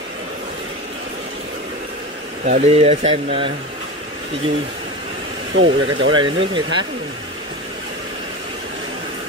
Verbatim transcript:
Rồi đi xem cái gì. Ồ, cái chỗ này nước như thác luôn.